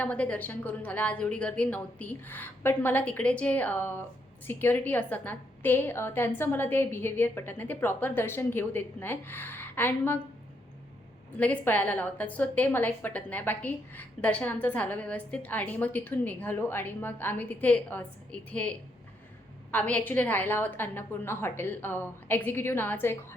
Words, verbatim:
मध्ये दर्शन करून झालं. आज एवढी गर्दी नव्हती, बट मला तिकडे जे सिक्युरिटी असतात ना ते त्यांचं मला ते बिहेवियर पटत नाही. ते प्रॉपर दर्शन घेऊ देत नाही अँड मग लगेच पळायला लावतात. सो ते मला एक पटत नाही. बाकी दर्शन आमचं झालं व्यवस्थित आणि मग तिथून निघालो आणि मग आम्ही तिथे इथे आम्ही ॲक्च्युली राहायला आहोत अन्नपूर्णा हॉटेल, एक्झिक्युटिव्ह नावाचं एक